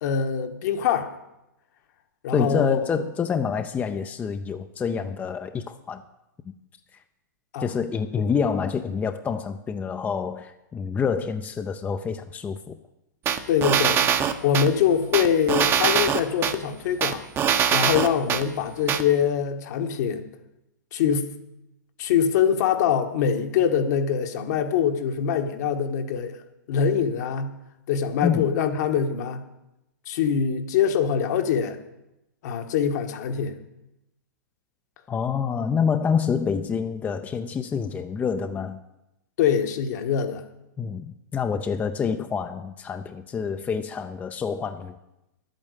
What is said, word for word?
呃冰块儿，然对，这这后这在马来西亚也是有这样的一款，嗯就是啊饮饮料嘛，就饮料冻成冰了，然后嗯热天吃的时候非常舒服。对对对，我们就会他们在做市场推广，然后让我们把这些产品去去分发到每一个的那个小卖部，就是卖饮料的那个冷饮啊的小卖部，嗯。让他们什么去接受和了解啊这一款产品。哦，那么当时北京的天气是炎热的吗？对，是炎热的。嗯，那我觉得这一款产品是非常的受欢迎。